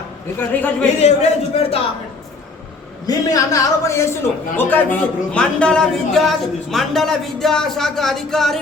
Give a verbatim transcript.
ఇది ఎవిడెన్స్ చూపెడతా. మీ మీ అన్న ఆరోపణ చేస్తున్నాడు. ఒక మండల విద్యా మండల విద్యాశాఖ అధికారి